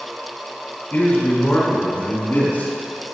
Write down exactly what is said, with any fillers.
It is remarkable that in this